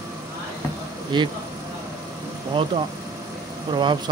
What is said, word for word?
एक बहुत प्रभावशाली